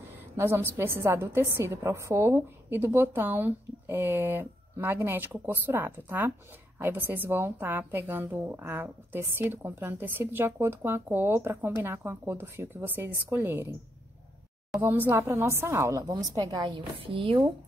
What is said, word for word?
Nós vamos precisar do tecido para o forro e do botão é, magnético costurável, tá? Aí, vocês vão tá pegando a, o tecido, comprando tecido de acordo com a cor, para combinar com a cor do fio que vocês escolherem. Então, vamos lá para nossa aula. Vamos pegar aí o fio,